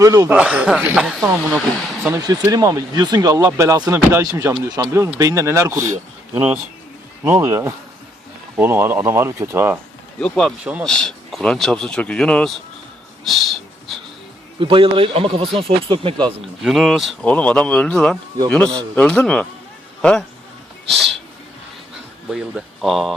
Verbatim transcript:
Böyle oldu. Nasıl amına koyayım? Sana bir şey söyleyeyim mi abi? Diyorsun ki Allah belasını bir daha içmeyeceğim diyor şu an, biliyor musun? Beyninde neler kuruyor. Yunus, ne oluyor? Oğlum adam harbi kötü ha. Yok abi, bir şey olmaz. Kur'an çarpsın çok iyi. Yunus. Şşş. Bir bayılır ama kafasına soğuk su dökmek lazım bunu. Yunus, oğlum adam öldü lan. Yok, Yunus, öldün mü? He? Şşş. Bayıldı. Aa.